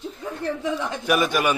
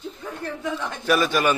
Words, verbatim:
चलो चलो